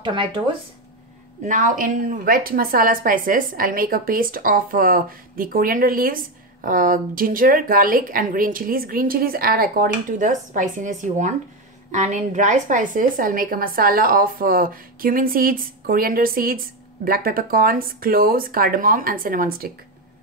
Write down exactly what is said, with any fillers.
tomatoes. Now in wet masala spices, I'll make a paste of uh, the coriander leaves, uh, ginger, garlic and green chilies. Green chilies add according to the spiciness you want. And in dry spices, I'll make a masala of uh, cumin seeds, coriander seeds, black peppercorns, cloves, cardamom and cinnamon stick.